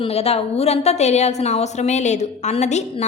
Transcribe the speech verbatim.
ఉంది కదా, ఊరంతా తెలియాల్సిన అవసరమే లేదు అన్నది నా